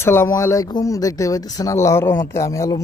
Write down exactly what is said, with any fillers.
আসসালামু আলাইকুম। দেখতে পাইতেছেন আল্লাহর রহমতে আমি আলম